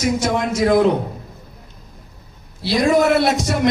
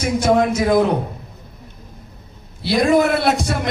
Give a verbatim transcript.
ಸಿಂಗ್ ಚೌಹಾಣ್ ಜಿರವರು ಎರಡೂವರೆ ಲಕ್ಷ